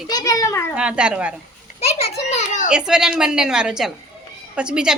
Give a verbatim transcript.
હા તારો વારો ઐશ્વર્યાને બંને વારો ચાલો પછી બીજા